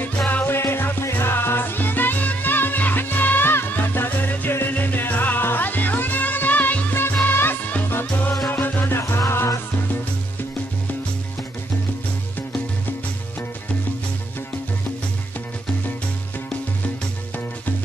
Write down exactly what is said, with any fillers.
(no speech)